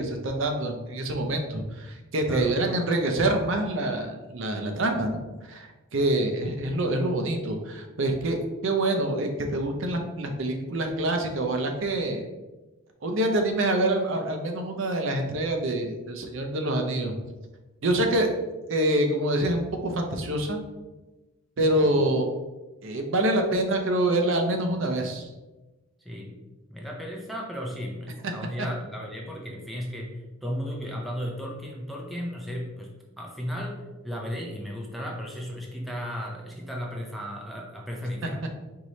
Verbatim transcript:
que se están dando en, en ese momento, que te Claro. ayudaran a enriquecer más la, la, la trama, ¿no? Que es lo, es lo bonito. Pues qué, qué bueno eh, que te gusten las, las películas clásicas. Ojalá que un día te animes a ver al, al menos una de las entregas de, del Señor de los Anillos. Yo sé que, eh, como decía, es un poco fantasiosa, pero eh, vale la pena, creo, verla al menos una vez. Sí, me da pereza, pero sí, algún día la veré porque, en fin, es que todo el mundo que hablando de Tolkien, Tolkien, no sé, pues al final la veré y me gustará, pero es eso, es quitar, es quitar la pereza, la, la pereza inicial.